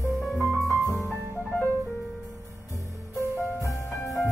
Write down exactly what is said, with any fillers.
(no speech)